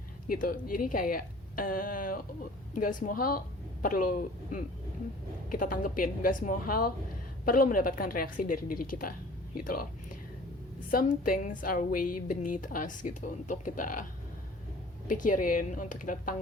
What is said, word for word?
gitu. Jadi kayak nggak uh, semua hal perlu mm, kita tanggepin, nggak semua hal perlu mendapatkan reaksi dari diri kita gitu loh. Some things are way beneath us gitu untuk kita pikirin, untuk kita tanggapin